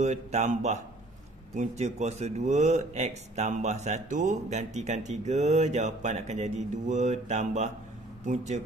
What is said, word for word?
tambah punca kuasa dua, X tambah satu, gantikan tiga, jawapan akan jadi dua tambah punca